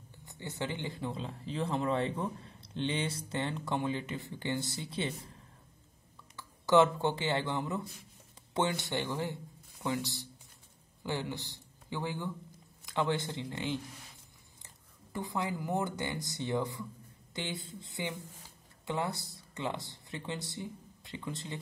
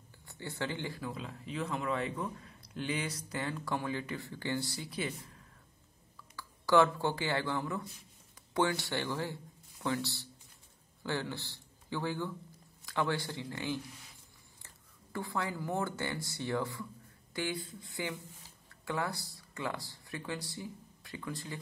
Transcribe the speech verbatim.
यसरी लेख्नु होला। यो हाम्रो आएको लेस देन कम्युलेटिभ फ्रिक्वेन्सी के कर्व को के आएको हाम्रो पोइन्ट्स आएको है, पोइन्ट्स ल हेर्नुस् यो भइगयो। अब यसरी नै to find more than CF त्यही same class class frequency frequency